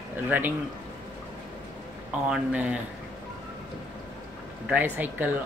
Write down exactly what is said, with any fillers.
running on uh, dry cycle